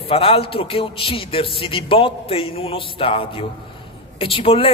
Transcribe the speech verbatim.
far altro che uccidersi di botte in uno stadio. E Cipolletta